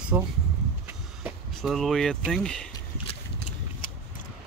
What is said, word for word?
So it's a little weird thing.